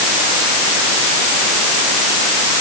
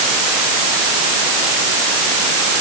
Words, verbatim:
(no speech)